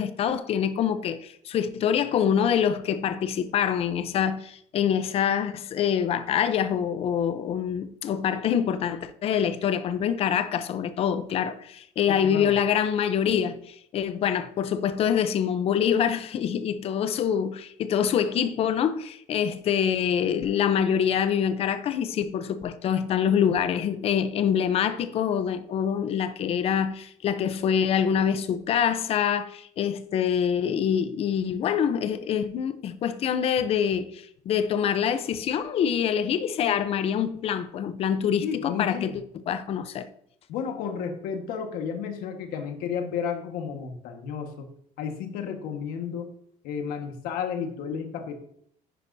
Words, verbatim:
estados tiene como que su historia con uno de los que participaron en, esa, en esas eh, batallas o, o, o partes importantes de la historia. Por ejemplo, en Caracas, sobre todo, claro. Eh, ahí vivió la gran mayoría. Eh, bueno, por supuesto desde Simón Bolívar y, y, todo su, y todo su equipo, ¿no? Este, la mayoría vivió en Caracas y sí, por supuesto, están los lugares eh, emblemáticos o, de, o la, que era, la que fue alguna vez su casa, este, y, y bueno, es, es, es cuestión de... de de tomar la decisión y elegir, y se armaría un plan, pues un plan turístico sí, para que tú puedas conocer. Bueno, con respecto a lo que habías mencionado, que también querías ver algo como montañoso, ahí sí te recomiendo eh, Manizales y todo el eje cafetero,